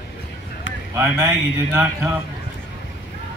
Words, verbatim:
My Maggie did not come